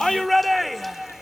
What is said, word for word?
Are you ready?